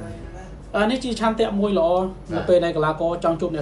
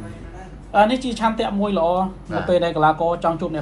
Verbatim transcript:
anh ấy chỉ tham tiệm môi lọ mà về đây là cô trong chụp này